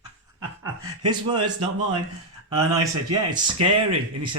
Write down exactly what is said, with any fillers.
His words, not mine. And I said, yeah, it's scary. And he said,